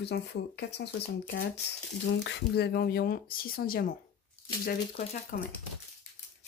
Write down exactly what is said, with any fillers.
Il vous en faut quatre cent soixante-quatre, donc vous avez environ six cents diamants. Vous avez de quoi faire quand même.